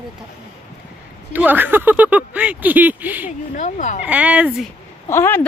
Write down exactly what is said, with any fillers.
Tu aku ki. You know what? As oh